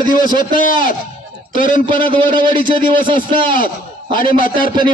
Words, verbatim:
दिवस होतात, तरुणपणात वडावडीचे दिवस असतात आणि म्हातारपणी